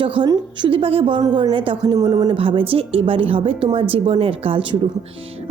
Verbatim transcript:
যখন সুদীপাকে বরণ করে নেয় তখনই মনে মনে ভাবে যে এবারই হবে তোমার জীবনের কাল শুরু।